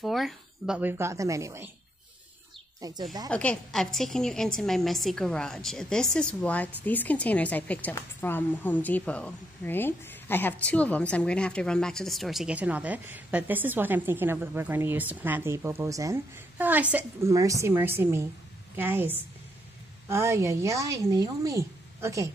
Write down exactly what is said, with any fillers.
for, but we've got them anyway. Right, so that okay, I've taken you into my messy garage. This is what these containers I picked up from Home Depot, right? I have two of them, so I'm going to have to run back to the store to get another. But this is what I'm thinking of that we're going to use to plant the bobos in. Oh, I said, mercy, mercy me. Guys. Ay, ay, ay, Naomi. Okay.